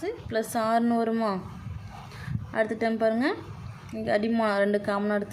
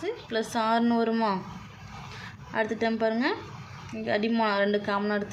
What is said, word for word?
Plus ஆறுன்னு வருமா. அடுத்த டைம் பாருங்கள், இங்கே அடிமான ரெண்டு காமனாக எடுத்து